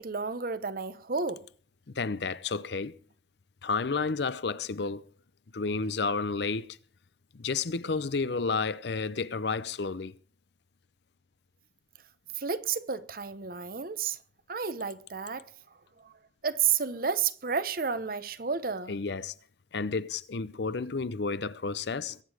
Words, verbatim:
Longer than I hope. Then that's okay. Timelines are flexible, dreams aren't late just because they rely uh, they arrive slowly. Flexible timelines? I like that. It's less pressure on my Uh, shoulder. Yes, and it's important to enjoy the process.